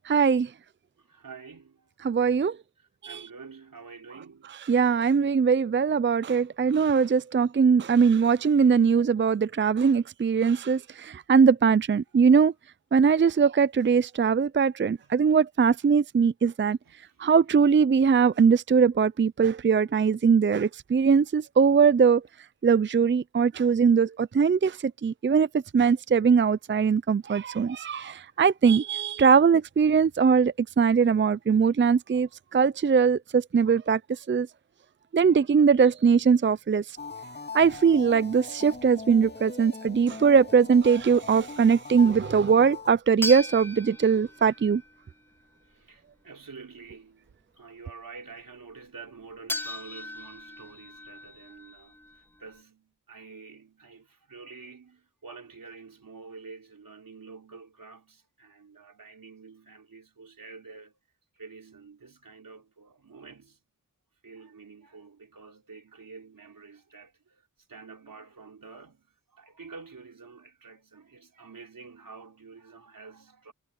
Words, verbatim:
Hi, Hi, how are you? I'm good. How are you doing? Yeah, I'm doing very well about it. I know I was just talking, I mean, watching in the news about the traveling experiences and the pattern. You know, when I just look at today's travel pattern, I think what fascinates me is that how truly we have understood about people prioritizing their experiences over the luxury or choosing those authenticity, even if it's meant stepping outside in comfort zones. I think travel experience are excited about remote landscapes, cultural, sustainable practices, then ticking the destinations off list. I feel like this shift has been represents a deeper representative of connecting with the world after years of digital fatigue. Absolutely. Uh, you are right. I have noticed that modern travelers want stories rather than uh, this. I I really volunteer in small village, learning local crafts and uh, dining with families who share their tradition. This kind of uh, moments feel meaningful because they create memories that stand apart from the typical tourism attraction. It's amazing how tourism has